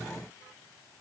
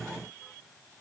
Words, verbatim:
(no speech)